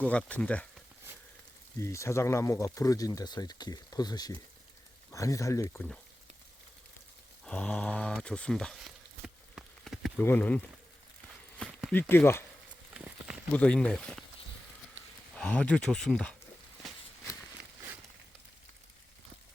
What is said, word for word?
것 같은데 이 자작나무가 부러진 데서 이렇게 버섯이 많이 달려 있군요. 아, 좋습니다. 요거는 이끼가 묻어 있네요. 아주 좋습니다.